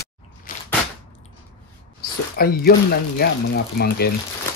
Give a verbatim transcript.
So ayun lang nga mga pamangkin,